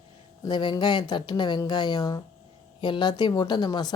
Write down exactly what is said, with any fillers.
அந்த வெங்காயம், தட்டின வெங்காயம் எல்லாத்தையும் போட்டு அந்த மசாலா